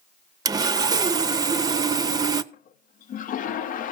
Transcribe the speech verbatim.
(no speech)